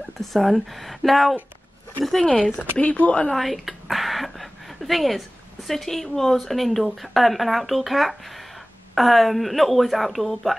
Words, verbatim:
the sun. Now, the thing is, people are like, the thing is, City was an indoor, um, an outdoor cat. Um, not always outdoor, but